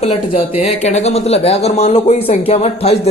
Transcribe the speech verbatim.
पलट जाते हैं। कहने का मतलब है अगर मान लो कोई संख्या में अट्ठाईस